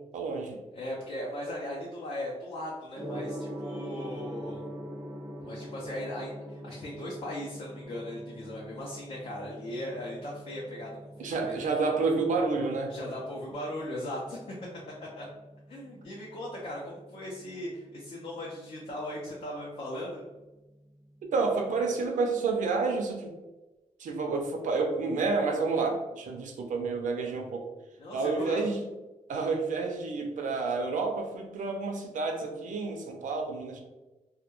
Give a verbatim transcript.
Tá longe. É, porque é mais ali, ali do, é, do lado, né? Mas tipo. Mas tipo assim, ainda, ainda, acho que tem dois países, se eu não me engano, de divisão. É mesmo assim, né, cara? Ali, ali tá feia a pegada. Já, já dá pra ouvir o barulho, né? Já dá pra ouvir o barulho, exato. E me conta, cara, como foi esse, esse nômade digital aí que você tava me falando? Então, foi parecido com essa sua viagem, só que, tipo, eu, fui pa- eu- né, mas vamos lá, deixa eu, desculpa, meu gaguejei um pouco. Não, Ao sem invés problema. de, ao invés de ir para a Europa, fui para algumas cidades aqui em São Paulo, Minas